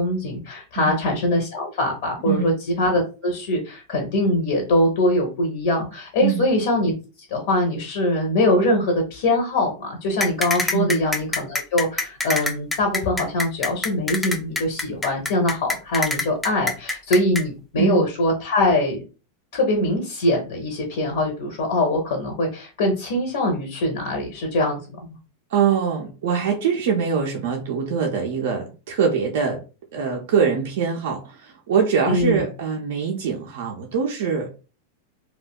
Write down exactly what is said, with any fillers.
风景，他产生的想法吧，或者说嗯。激发的思绪，肯定也都多有不一样。诶，嗯。所以像你自己的话，你是没有任何的偏好吗？就像你刚刚说的一嗯。样，你可能就嗯，大部分好像只要是美景你就喜欢，见到好看你就爱，所以你没嗯。有说太特别明显的一些偏好，就比如说，哦，我可能会更倾向于去哪里，是这样子的吗？哦，我还真是没有什么独特的一个特别的，呃，个人偏好。我只要嗯。是，呃，美景哈，我都是